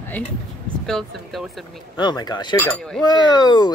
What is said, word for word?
I spilled some dose of meat. Oh my gosh, here we go. Anyway, whoa! Cheers.